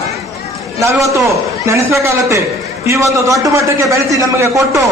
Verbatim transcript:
ನಾವಿವತ್ತು ನೆನೆಸ್ಬೇಕಾಗತ್ತೆ. ಈ ಒಂದು ದೊಡ್ಡ ಮಟ್ಟಕ್ಕೆ ಬೆಳೆಸಿ ನಮಗೆ ಕೊಟ್ಟು